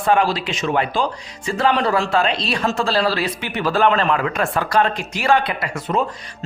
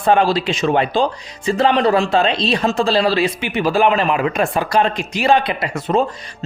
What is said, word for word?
ಆಗೋದಕ್ಕೆ ಶುರುವಾಯಿತು. ಸಿದ್ದರಾಮಯ್ಯವರು ಅಂತಾರೆ, ಈ ಹಂತದಲ್ಲಿ ಏನಾದರೂ ಎಸ್ ಪಿ ಪಿ ಬದಲಾವಣೆ ಮಾಡಿಬಿಟ್ರೆ ಸರ್ಕಾರಕ್ಕೆ ತೀರಾ ಕೆಟ್ಟ ಹೆಸರು.